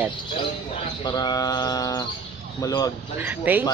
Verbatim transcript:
Para maluwag. Thank